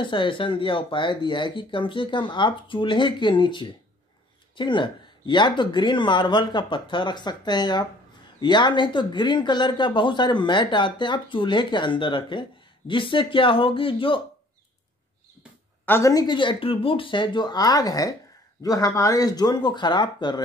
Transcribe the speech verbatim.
Suggestion दिया, उपाय दिया है कि कम से कम आप चूल्हे के नीचे, ठीक ना, या तो ग्रीन मार्बल का पत्थर रख सकते हैं आप, या नहीं तो ग्रीन कलर का बहुत सारे मैट आते हैं, आप चूल्हे के अंदर रखें। जिससे क्या होगी, जो अग्नि के जो एट्रीब्यूट्स हैं, जो आग है जो हमारे इस जोन को खराब कर रहे हैं